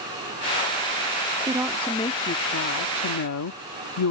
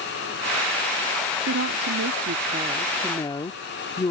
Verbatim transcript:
It ought to make you proud to know